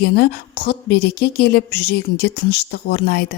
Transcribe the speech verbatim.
құт береке келіп жүрегіңде тыныштық орнайды.